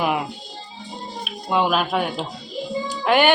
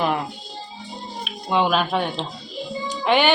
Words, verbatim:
Wow, lasa nito. Ayan.